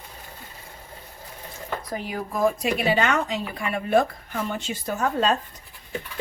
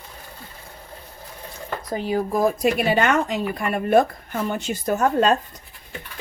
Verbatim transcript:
So you go taking it out and you kind of look how much you still have left.